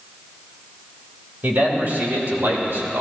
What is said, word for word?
He then proceeded to light the cigar.